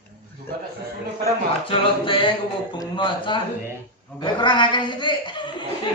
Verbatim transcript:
Bukan susune para macul teh ku bungno acan. Oke kurang akeh sithik.